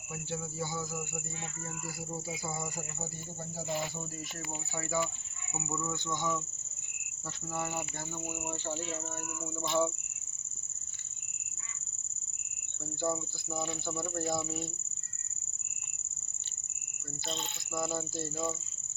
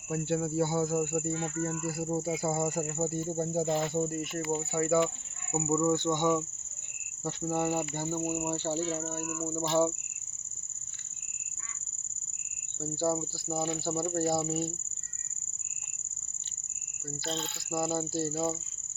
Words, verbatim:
पंचनद्यः सरस्वतीमपि यन्ति स्रोतसः सरस्वती तु पञ्चदासो देशे भवसायिता अम्बुरो स्वः लक्ष्मीनारायणाभ्यां नमो नमः शालिग्रामाय नमो नमः पंचामृतस्नानं समर्पयामि पंचामृतस्नानान्तेन